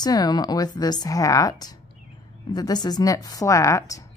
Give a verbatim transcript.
assume with this hat that this is knit flat